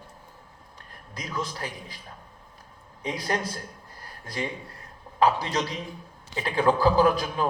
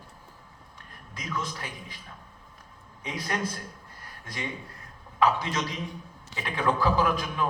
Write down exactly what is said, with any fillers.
দীর্ঘস্থায়ী জিনিস না, এই সেন্সে যে আপনি যদি এটাকে রক্ষা করার জন্য